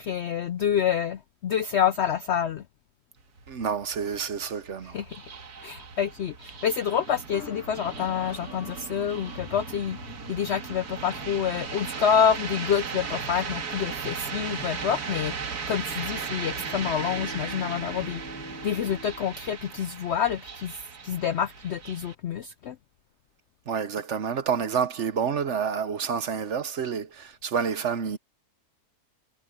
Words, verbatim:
après deux, euh, deux séances à la salle. Non, c'est, c'est sûr que non. Ok. Ben, c'est drôle parce que, tu sais, des fois, j'entends, j'entends dire ça, ou peu importe, il y a des gens qui veulent pas faire trop euh, haut du corps, ou des gars qui veulent pas faire non plus de fessiers, ou peu importe, mais comme tu dis, c'est extrêmement long, j'imagine, avant d'avoir des, des résultats concrets, puis qui se voient, là, puis qui, qui se démarquent de tes autres muscles. Oui, exactement. Là, ton exemple qui est bon, là, au sens inverse, les, souvent les femmes, ils